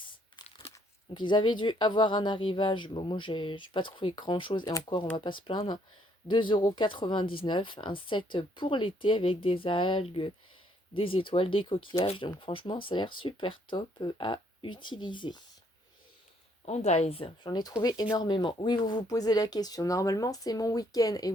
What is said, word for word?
Donc ils avaient dû avoir un arrivage, bon moi j'ai pas trouvé grand chose et encore on va pas se plaindre, deux euros quatre-vingt-dix-neuf, un set pour l'été avec des algues, des étoiles, des coquillages, donc franchement ça a l'air super top à utiliser. En Daiz, j'en ai trouvé énormément. Oui, vous vous posez la question, normalement c'est mon week-end et